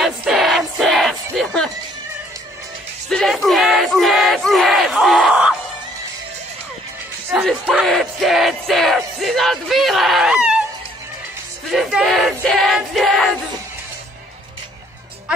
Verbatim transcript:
Stand, stand, stand, stand. Stand, stand, stand, stand. Stand, stand, stand, stand. She's not feeling. Stand, stand, stand, stand.